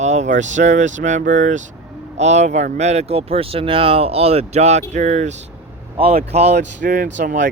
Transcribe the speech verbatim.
all of our service members, all of our medical personnel, all the doctors, all the college students. I'm like,